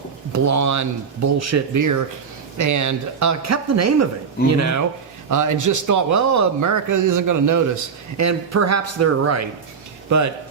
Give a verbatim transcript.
blonde bullshit beer, and uh, kept the name of it, mm-hmm. you know, uh, and just thought, well, America isn't going to notice, and perhaps they're right, but